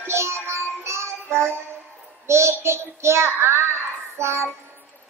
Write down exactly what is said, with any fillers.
Wonderful, we think you're awesome.